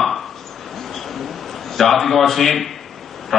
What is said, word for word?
ජාතික වශයෙන්